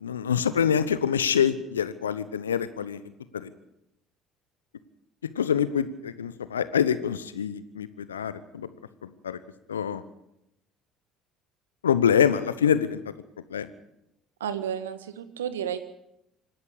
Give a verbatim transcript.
Non non saprei neanche come scegliere quali tenere e quali buttare. Che cosa mi puoi dire, che insomma hai hai dei consigli che mi puoi dare, insomma, per affrontare questo problema? Alla fine è diventato un problema. Allora, innanzitutto direi